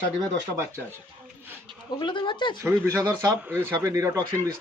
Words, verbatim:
ডিমে দশটা বাচ্চা আছে। ওগুলো তো বাচ্চা আছে। খুবই বিষধর সাপ। এই সাপে নিউরোটক্সিন বিষ